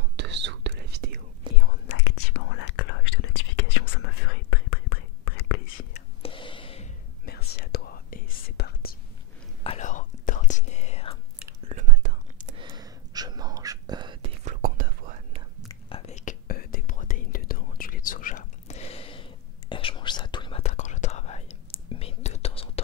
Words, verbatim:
en dessous de la vidéo et en activant la cloche de notification, ça me ferait très très très très plaisir. Merci à toi et c'est parti. Alors d'ordinaire, le matin, je mange euh, des flocons d'avoine avec euh, des protéines dedans, du lait de soja. Et je mange ça tous les matins quand je travaille. Mais de temps en temps,